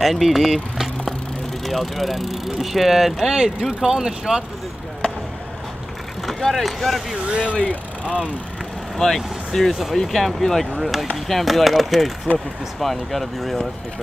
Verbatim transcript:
N B D. N B D, I'll do it N B D. You should. Hey, dude, calling the shots with this guy. You gotta, you gotta be really, um, like serious. You can't be like, like you can't be like, okay, flip with the spine. You gotta be realistic.